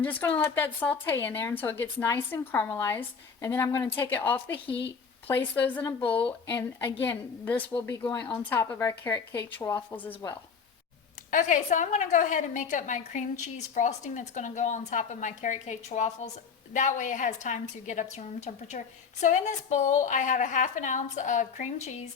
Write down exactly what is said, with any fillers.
I'm just going to let that saute in there until it gets nice and caramelized, and then I'm going to take it off the heat, place those in a bowl, and again, this will be going on top of our carrot cake waffles as well. Okay, so I'm going to go ahead and make up my cream cheese frosting that's going to go on top of my carrot cake waffles. That way it has time to get up to room temperature. So in this bowl, I have a half an ounce of cream cheese.